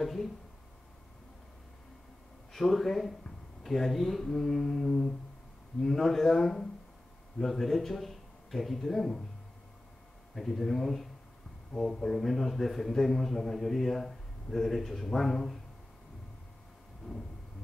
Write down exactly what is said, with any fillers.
Aquí surge que allí mmm, no le dan los derechos que aquí tenemos. Aquí tenemos, o por lo menos defendemos la mayoría de derechos humanos,